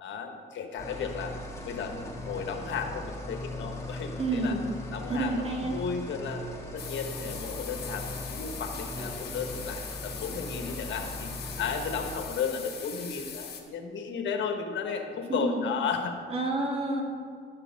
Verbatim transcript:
Á, kể cả cái việc là bây giờ ngồi đóng hàng thôi mình cũng thấy thích nó, bởi vì thấy là Ừm, đóng cái này hàng nó hay á. vui, rồi là tất nhiên thì mỗi một đơn hàng mặc định là một đơn lại tầm bốn mươi nghìn đi chẳng hạn, thì đấy, cứ đóng xong một đơn là được bốn mươi nghìn đấy, nhân nghĩ như thế thôi mình cũng đã thấy hạnh phúc rồi, đó. Ờ.